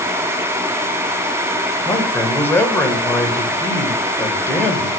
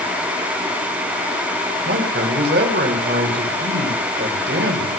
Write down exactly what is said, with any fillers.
My friend was ever inclined to be a dim.